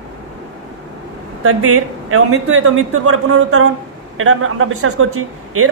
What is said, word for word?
তাকদীর এবং মৃত্যু, এ তো মৃত্যুর পরে পুনরুত্থান, এটা আমরা বিশ্বাস করছি। এর